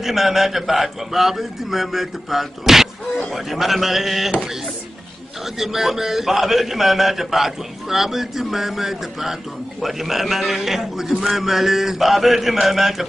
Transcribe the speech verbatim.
Ti mama te patwa. Baba ti mama te patwa. Odi mama e. Odi mama. Baba ti mama te patwa. Baba ti mama te patwa. Odi mama e. Odi mama e. Baba ti mama te